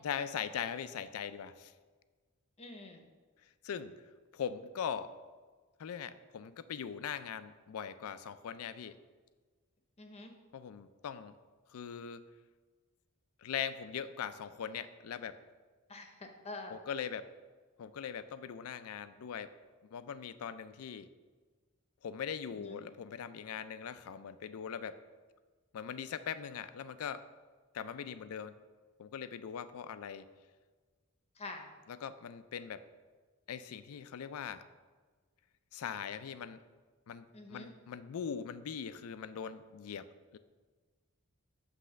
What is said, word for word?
ใช่ ใส่ใจครับพี่ ใส่ใจดีกว่า อืม ซึ่งผมก็ เขาเรียกไง ผมก็ไปอยู่หน้างานบ่อยกว่า สอง คนเนี่ยพี่ อือฮึ เพราะผมต้อง คือ แรงผมเยอะกว่า สอง คนเนี่ย แล้วแบบ เผมก็เออ ลยแบบ ผมก็เลยแบบต้องไปดูหน้างานด้วย เพราะมันมีตอนหนึ่งที่ผมไม่ได้อยูอือ่ ฮึ แล้วผมไปทำอีกงานหนึ่ง แล้วเขาเหมือนไปดูแล้วแบบ เหมือนมันดีสักแป๊บหนึ่งอะ แล้วมันก็กลับมาไม่ดีเหมือนเดิม ผมก็เลยไปดูว่าเพราะอะไร ค่ะ แล้วก็มันเป็นแบบ ไอ้สิ่งที่เขาเรียกว่า สายอะพี่ มัน มัน อือฮมึ ัน มันบู้ มันบี้ คือมันโดนเหยียบ อ